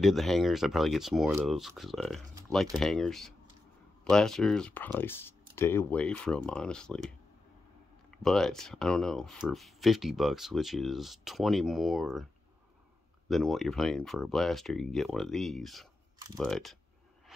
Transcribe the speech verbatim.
did the hangers, I'd probably get some more of those because I like the hangers. Blasters, probably stay away from, honestly. But, I don't know, for fifty bucks, which is twenty more than what you're paying for a blaster, you get one of these. But